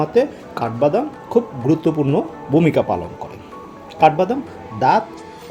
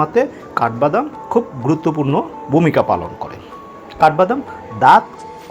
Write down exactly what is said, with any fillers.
হাতে কাঠবাদাম খুব গুরুত্বপূর্ণ ভূমিকা পালন করে। কাঠবাদাম দাঁত